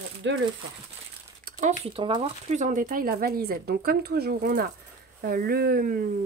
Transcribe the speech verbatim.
de le faire. Ensuite, on va voir plus en détail la valisette. Donc comme toujours, on a euh, le,